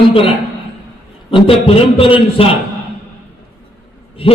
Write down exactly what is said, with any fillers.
परंपरा आणि त्या परंपरेनुसार